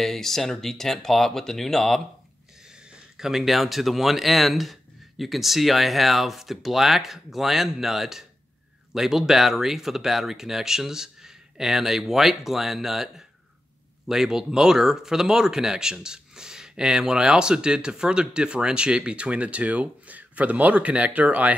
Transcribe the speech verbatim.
a center detent pot with the new knob. Coming down to the one end, you can see I have the black gland nut labeled battery for the battery connections and a white gland nut labeled motor for the motor connections. And what I also did to further differentiate between the two, for the motor connector, I